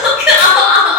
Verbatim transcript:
Oh,